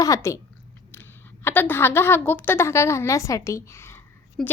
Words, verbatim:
राहते। आता धागा हा गुप्त धागा घालण्यासाठी